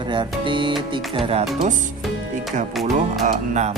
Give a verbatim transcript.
berarti tiga ratus tiga puluh enam.